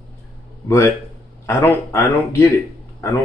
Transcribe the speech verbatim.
But I don't I don't get it. I don't